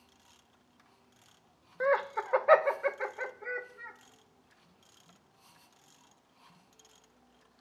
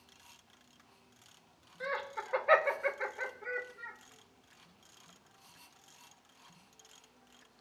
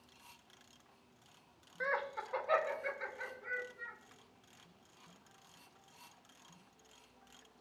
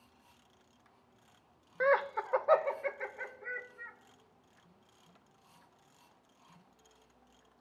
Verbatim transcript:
(no speech)